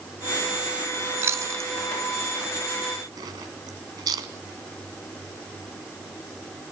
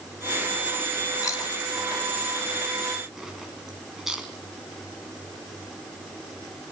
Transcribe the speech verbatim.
(no speech)